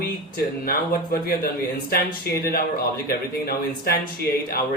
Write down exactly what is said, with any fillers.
We now what what we have done, we instantiated our object, everything. Now instantiate our